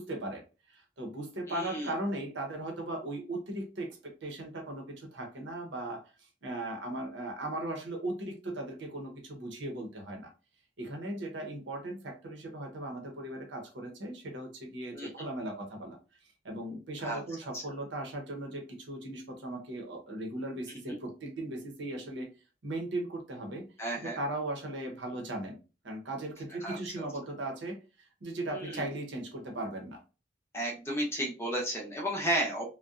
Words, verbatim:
বুঝতে পারেন। তো বুঝতে পারার হুম। কারণেই তাদের হয়তোবা ওই অতিরিক্ত এক্সপেকটেশন টা কোন কিছু থাকে না বা অ্যা আমার অ্যা আমারও আসলে অতিরিক্ত তাদেরকে কোন কিছু বুঝিয়ে বলতে হয় না। এখানে যেটা ইম্পোর্টেন্ট ফ্যাক্টর হিসেবে হয়তোবা আমাদের পরিবারে কাজ করেছে সেটা হচ্ছে গিয়ে হু, যে হু। খোলামেলা কথা বলা। এবং পেশাগত আচ্ছা, আচ্ছা। সাফল্যতা আসার জন্য যে কিছু জিনিসপত্র আমাকে অ রেগুলার হু, বেসিস এ হু। প্রত্যেকদিন বেসিসেই আসলে মেইনটেইন করতে হবে, হ্যাঁ, এটা হ্যাঁ। তারাও আসলে ভালো জানেন। কারণ কাজের ক্ষেত্রে কিছু আচ্ছা, আচ্ছা। সীমাবদ্ধতা আছে যে যেটা আপনি হুম। চাইলেই চেঞ্জ করতে পারবেন না। একদমই ঠিক বলেছেন এবং হ্যাঁ, অ